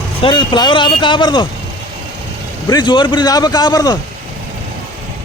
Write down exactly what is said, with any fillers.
Sir ಇದು flyover ಆಗ್ಬೇಕು ಆಗಬಾರ್ದು, ಬ್ರಿಡ್ಜ್ ಓವರ್ ಬ್ರಿಡ್ಜ್ ಆಗ್ಬೇಕು ಆಗಬಾರ್ದು.